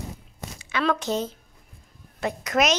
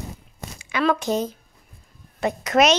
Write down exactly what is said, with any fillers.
I'm okay. But Craig